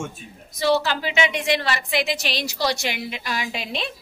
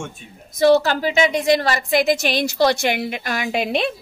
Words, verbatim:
So computer design works అయితే చేయించుకోవచ్చు అండి.